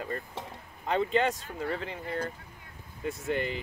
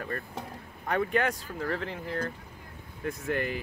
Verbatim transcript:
that weird? I would guess from the riveting here, this is a